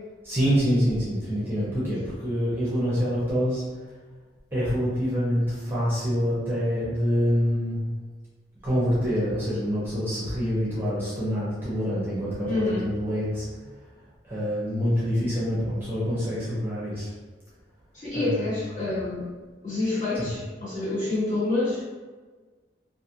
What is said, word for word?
Sim, sim, sim, sim, definitivamente. Porquê? Porque intolerância à lactose é relativamente fácil até de converter, ou seja, uma pessoa se reabituar ou se tornar tolerante enquanto que a proteína uhum. do leite, uh, muito dificilmente uma pessoa consegue superar isso. Sim, e até as, Uh, uh, os sim. efeitos, ou seja, os sintomas